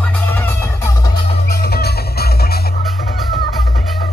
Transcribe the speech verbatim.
(no speech)